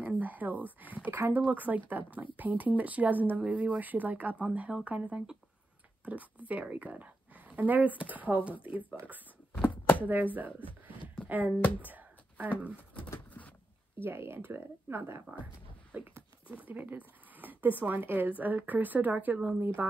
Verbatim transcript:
in the hills. It kind of looks like that like painting that she does in the movie where she's like up on the hill kind of thing. But it's very good. And there's twelve of these books. So there's those. And I'm yay into it. Not that far. Like sixty pages. This one is A Curse So Dark Yet Lonely by